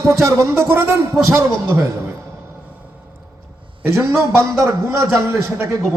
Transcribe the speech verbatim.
প্রচার বন্ধ করে দেন, প্রসারও বন্ধ হয়ে যাবে। এজন্য বান্দার গুনাহ জানলে সেটাকে গোপন